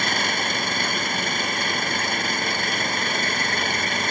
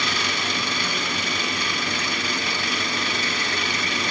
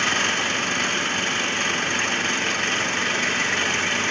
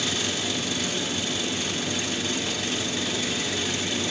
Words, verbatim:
(no speech)